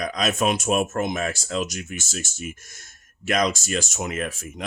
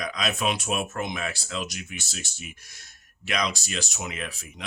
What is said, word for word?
iPhone twelve Pro Max, L G P sixty, Galaxy S twenty F E. Now,